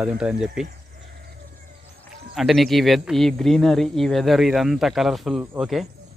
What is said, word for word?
అది ఉంటుందని చెప్పి. అంటే నీకు ఈ వె ఈ గ్రీనరీ, ఈ వెదర్, ఇదంతా కలర్ఫుల్ ఓకే,